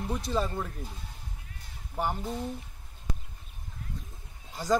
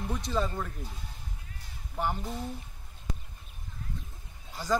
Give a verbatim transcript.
बांबूची लागवड केली. बांबू हजार